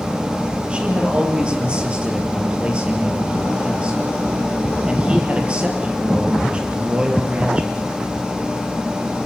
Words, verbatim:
She had always insisted upon placing him on the pedestal, and he had accepted her role as royal grandchild.